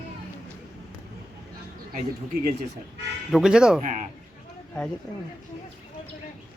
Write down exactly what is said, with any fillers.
এই যে ঢুকি গেছে স্যার, ঢুকেছে তো? হ্যাঁ,